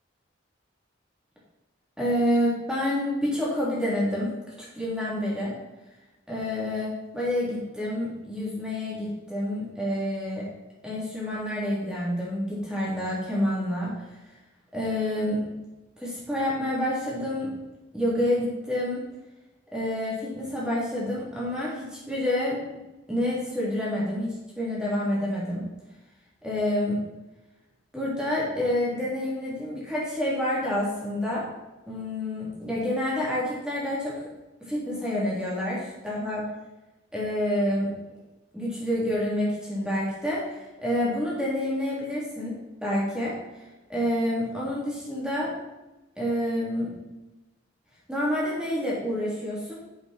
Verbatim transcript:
Eee, ben birçok hobi denedim küçüklüğümden beri. Eee, baleye gittim, yüzmeye gittim, eee, enstrümanlarla ilgilendim, gitarla, kemanla. Eee, spor yapmaya başladım, yogaya gittim, eee fitness'a başladım ama hiçbirini sürdüremedim, hiçbirine devam edemedim. Eee, burada eee, deneyimlediğim birkaç şey vardı aslında. Hmm, ya genelde erkekler daha çok fitness'a yöneliyorlar. Daha eee, güçlü görünmek için belki de. Eee, bunu deneyimleyebilirsin belki. Eee, onun dışında eee, normalde neyle uğraşıyorsun?